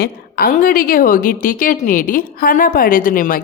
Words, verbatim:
ಅಂಗಡಿಗೆ ಹೋಗಿ ಟಿಕೆಟ್ ನೀಡಿ ಹಣ ಪಡೆದು ನಿಮಗೆ